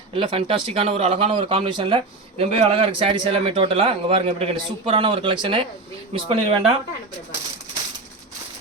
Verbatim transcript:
நல்ல ஃபேண்டாஸ்டிக்கான ஒரு அழகான ஒரு காம்பினேஷனில் ரொம்பவே அழகாக இருக்குது சாரீஸ் எல்லாமே டோட்டலாக. அங்கே பாருங்கள் எப்படி இருக்குது, சூப்பரான ஒரு கலெக்ஷனு, மிஸ் பண்ணிட வேண்டாம்.